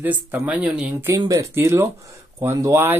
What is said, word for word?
de este tamaño ni en qué invertirlo cuando hay